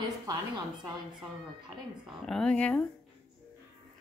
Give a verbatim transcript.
is planning on selling some of her cuttings though. Oh yeah?